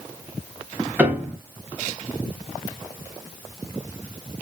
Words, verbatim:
(no speech)